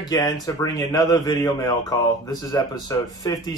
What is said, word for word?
again to bring you another video mail call. This is episode fifty.